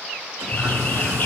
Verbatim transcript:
(no speech)